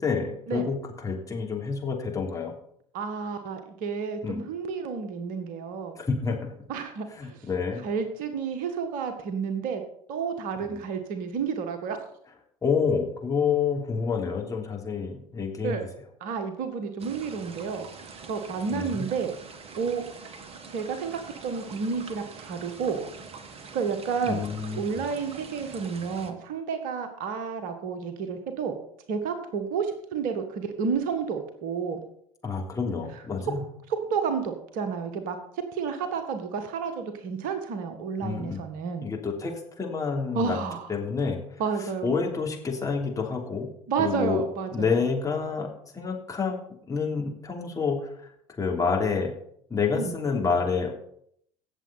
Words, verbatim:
네. 네. 결국 그 갈증이 좀 해소가 되던가요? 아 이게 좀 음. 흥미로운 게 있는 게요. 네. 갈증이 해소가 됐는데 또 다른 음. 갈증이 생기더라고요. 오 그거 궁금하네요. 좀 자세히 얘기해 네. 주세요. 아 이 부분이 좀 흥미로운데요. 그래서 음. 만났는데 어 제가 생각했던 이미지랑 다르고 그러니까 약간 음. 온라인 세계에서는요. 상대가 "아." 라고 얘기를 해도 제가 보고 싶은 대로 그게 음성도 없고 아 그럼요. 속 맞아요. 속도감도 없잖아요. 이게 막 채팅을 하다가 누가 사라져도 괜찮잖아요 음. 온라인에서는. 이게 또 텍스트만 남기 아 때문에 맞아요. 오해도 쉽게 쌓이기도 하고 그리고 맞아요, 맞아요. 내가 생각하는 평소 그 말에 내가 음. 쓰는 말에